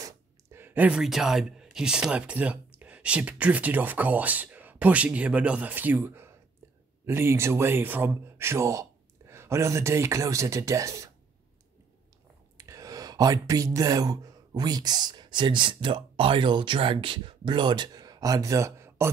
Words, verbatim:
Every time he slept, the ship drifted off course, pushing him another few leagues away from shore, another day closer to death. I'd been there weeks since the idol drank blood, and the